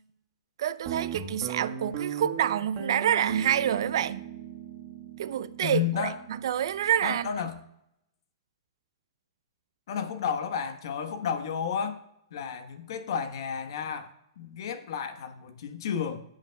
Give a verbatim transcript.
Cái tôi thấy cái kỹ xảo của cái khúc đầu nó cũng đã rất là hay rồi các bạn. Cái buổi tiệc Ừ, của bạn nó, tới nó rất nó, là nó là nó là khúc đầu đó bạn. Trời ơi, khúc đầu vô á là những cái tòa nhà nha, ghép lại thành một chiến trường.